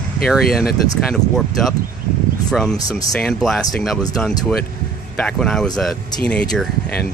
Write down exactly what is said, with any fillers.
area in it that's kind of warped up from some sandblasting that was done to it back when I was a teenager, and